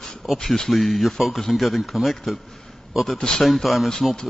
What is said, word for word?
obviously you're focused on getting connected, but at the same time it's not